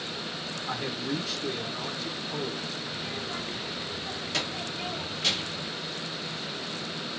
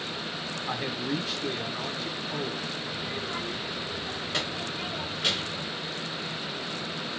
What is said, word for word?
I have reached the Arctic Pole.